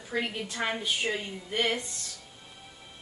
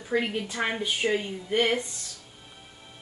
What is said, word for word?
pretty good time to show you this.